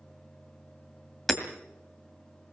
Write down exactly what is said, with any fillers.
(no speech)